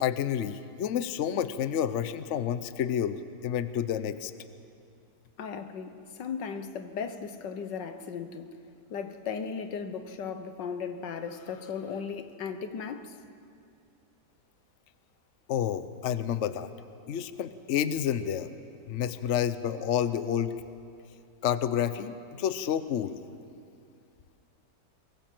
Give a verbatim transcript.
itinerary. You miss so much when you are rushing from one schedule event to the next. I agree. Sometimes the best discoveries are accidental, like the tiny little bookshop we found in Paris that sold only antique maps. Oh, I remember that. You spent ages in there, mesmerized by all the old cartography. It was so cool.